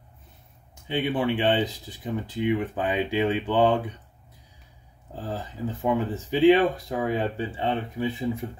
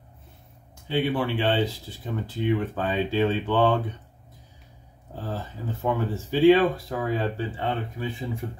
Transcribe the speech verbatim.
Hey, good morning guys. Just coming to you with my daily blog uh, in the form of this video. Sorry I've been out of commission for the